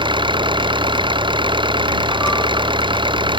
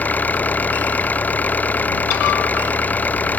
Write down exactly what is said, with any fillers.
(no speech)